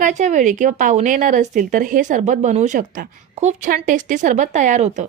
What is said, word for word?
संध्याकाळच्या वेळी किंवा पाहुणे येणार असतील तर हे सरबत बनवू शकता. खूप छान टेस्टी सरबत तयार होतं.